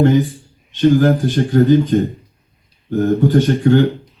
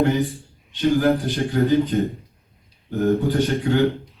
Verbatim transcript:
Şimdiden teşekkür edeyim ki bu teşekkürü